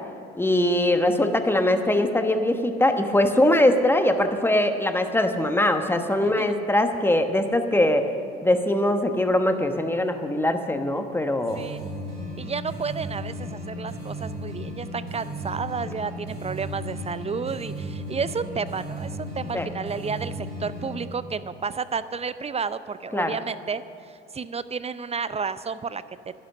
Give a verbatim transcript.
Y resulta que la maestra ya está bien viejita y fue su maestra y aparte fue la maestra de su mamá. O sea, son maestras que, de estas que decimos aquí de broma que se niegan a jubilarse, ¿no? Pero... Sí. Y ya no pueden a veces hacer las cosas muy bien, ya están cansadas, ya tienen problemas de salud y, y es un tema, ¿no? Es un tema sí. al final del día del sector público que no pasa tanto en el privado porque claro. obviamente si no tienen una razón por la que te